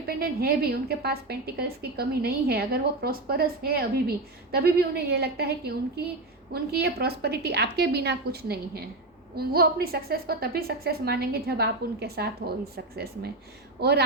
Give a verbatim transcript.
Independent है भी, उनके पास पेंटिकल्स की कमी नहीं है, अगर वो प्रॉस्परस है अभी भी, तभी भी उन्हें ये लगता है कि उनकी उनकी ये प्रॉस्पेरिटी आपके बिना कुछ नहीं है। वो अपनी सक्सेस को तभी सक्सेस मानेंगे जब आप उनके साथ हो इस सक्सेस में। और